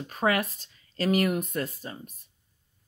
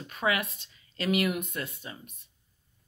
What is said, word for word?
suppressed immune systems.